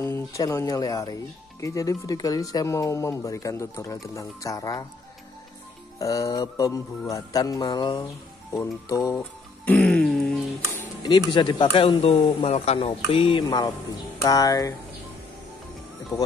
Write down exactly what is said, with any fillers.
channelnya Leari. Oke, jadi video kali ini saya mau memberikan tutorial tentang cara uh, pembuatan mal untuk ini bisa dipakai untuk mal kanopi, mal bingkai, ya, pokoknya